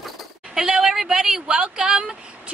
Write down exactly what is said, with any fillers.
Hello everybody, welcome to